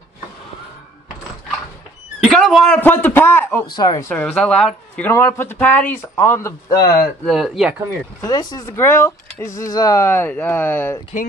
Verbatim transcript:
You're gonna want to put the pat. Oh, sorry, sorry. Was that loud? You're gonna want to put the patties on the uh the. Yeah, come here. So this is the grill. This is uh uh King.